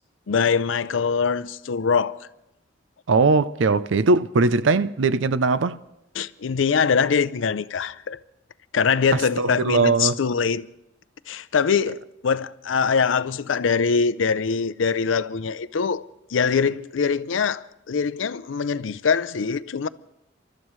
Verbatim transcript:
by Michael Learns to Rock. Oke, oke. Itu boleh ceritain liriknya tentang apa? Intinya adalah dia tinggal nikah karena dia twenty five minutes Astagfirullah. too late. Tapi buat uh, yang aku suka dari dari dari lagunya itu ya lirik liriknya liriknya menyedihkan sih, cuma